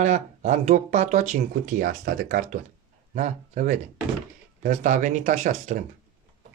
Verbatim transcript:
Am dopat-o aici în cutia asta de carton. Da, se vede. Ăsta a venit așa strâmb.